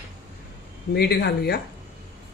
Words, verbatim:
मीठ घालूया.